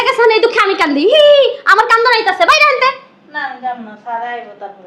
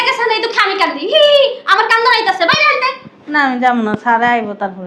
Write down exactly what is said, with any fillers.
গেছে না এই দুঃখে আমি কান্দি হি আমার কান্দ নাইতাছে বাইরে আনতে না আমি যাব না সারা আইবো তারপর